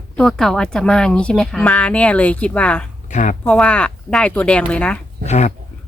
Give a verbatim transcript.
ตัวเก่าอาจจะมาอย่างนี้ใช่ไหมคะมาแน่เลยคิดว่าครับเพราะว่าได้ตัวแดงเลยนะครับ